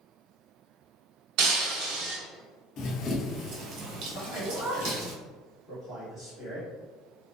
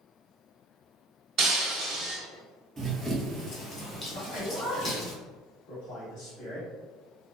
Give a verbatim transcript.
replied the spirit.